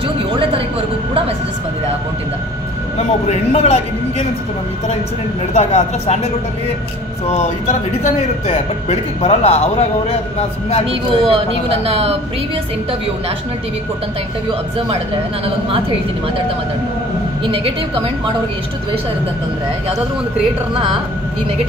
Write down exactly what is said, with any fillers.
June ಏಳನೇ ತಾರೀಕುವರೆಗೂ ಕೂಡ messages ಬಂದಿದೆ ಆ ಅಕೌಂಟಿಂದ. ನಮ್ಮ ಒಬ್ಬರು ಹೆಣ್ಮಗಳಾಗಿ ನಿಮ್ಗೇನು ಅನ್ಸುತ್ತೆ ಮ್ಯಾಮ್, ಈ ಥರ ಇನ್ಸಿಡೆಂಟ್ ನಡೆದಾಗ ಅಥವಾ ಸ್ಯಾಂಡಲ್ವುಡ್ಡಲ್ಲಿ ಸೊ ಈ ಥರ ನಡೀತಾನೆ ಇರುತ್ತೆ, ಬಟ್ ಬೆಳಕಿಗೆ ಬರಲ್ಲ, ಅವರಾಗ ಅವರೇ ಅದನ್ನ ಸುಮ್ಮನೆ. ನೀವು ನೀವು ನನ್ನ ಪ್ರೀವಿಯಸ್ ಇಂಟರ್ವ್ಯೂ ನ್ಯಾಷನಲ್ ಟಿವಿ ಕೊಟ್ಟಂಥ ಇಂಟರ್ವ್ಯೂ ಅಬ್ಸರ್ವ್ ಮಾಡಿದ್ರೆ ನಾನು ಅಲ್ಲೊಂದು ಮಾತು ಹೇಳ್ತೀನಿ ಮಾತಾಡ್ತಾ ಮಾತಾಡ್ತೀನಿ. ಈ ನೆಗೆಟಿವ್ ಕಮೆಂಟ್ ಮಾಡೋರಿಗೆ ಎಷ್ಟು ದ್ವೇಷ ಇರುತ್ತೆ ಅಂತಂದರೆ, ಯಾವುದಾದ್ರೂ ಒಂದು ಕ್ರಿಯೇಟರ್ನ ಈ ನೆಗೆಟಿವ್